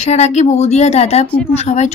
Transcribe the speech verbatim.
আসার আগে বৌদি আর দাদা পুপু সবাই